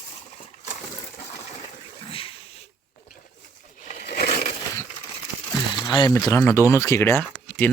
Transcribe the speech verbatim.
आहे मित्रांनो दोनच खेकड्या.